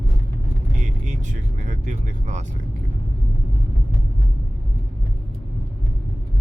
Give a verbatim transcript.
і інших негативних наслідків.